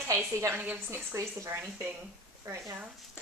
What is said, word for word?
Okay, so you don't want to give us an exclusive or anything right now?